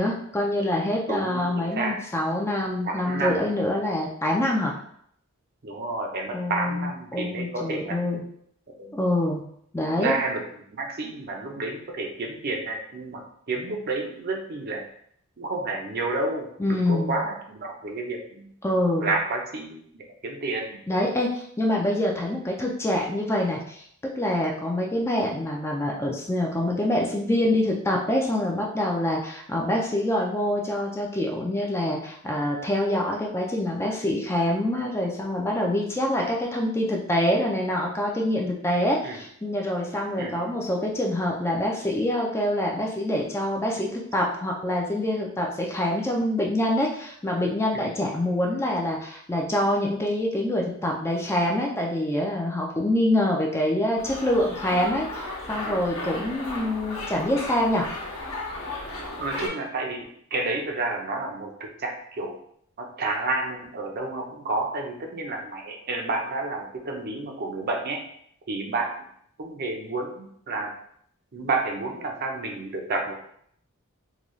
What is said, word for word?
Coi như là hết uh, mấy năm, sáu năm, năm rưỡi nữa là tám năm hả? Đúng rồi, nếu mà tám năm thì mới có thể là ừ đấy ra được bác sĩ, mà lúc đấy có thể kiếm tiền này, nhưng mà kiếm lúc đấy cũng rất chi là cũng không phải nhiều đâu, ừ. Đừng có quá là kỳ vọng về cái việc ừ. làm bác sĩ để kiếm tiền. Đấy, ê, nhưng mà bây giờ thấy một cái thực trạng như vậy này, tức là có mấy cái bạn mà mà mà ở có mấy cái bạn sinh viên đi thực tập đấy, xong rồi bắt đầu là uh, bác sĩ gọi vô cho cho kiểu như là uh, theo dõi cái quá trình mà bác sĩ khám, rồi xong rồi bắt đầu ghi chép lại các cái thông tin thực tế rồi này nọ, coi kinh nghiệm thực tế. Ừ. Rồi xong rồi có một số cái trường hợp là bác sĩ uh, kêu là bác sĩ để cho bác sĩ thực tập hoặc là sinh viên thực tập sẽ khám cho bệnh nhân đấy, mà bệnh nhân lại chả muốn là là là cho những cái cái người thực tập đấy khám ấy, tại vì uh, họ cũng nghi ngờ về cái uh, chất lượng khám ấy, xong rồi cũng chẳng biết sao nhỉ. Nói chung là tại vì cái đấy thực ra là nó là một thực trạng kiểu nó tràn lan ở đâu nó cũng có, tại vì tất nhiên là mày bạn đã làm cái tâm lý mà của người bệnh ấy, thì bạn không hề muốn là bạn phải muốn làm sao mình được gặp được